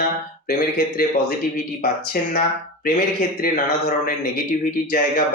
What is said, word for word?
না, প্রেমের ক্ষেত্রে পজিটিভিটি পাচ্ছেন না, প্রেমের ক্ষেত্রে নানা ধরনের নেগেটিভিটির জায়গা